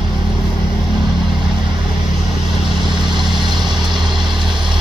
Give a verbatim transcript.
(no speech)